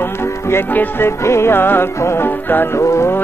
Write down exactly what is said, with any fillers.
ये किसकी आंखों का नूर